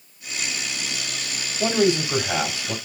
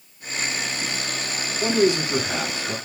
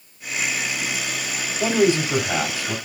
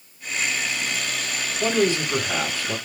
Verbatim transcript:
One reason perhaps